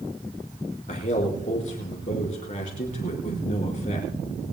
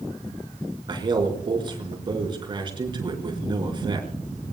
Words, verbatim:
A hail of bolts from the bows crashed into it with no effect.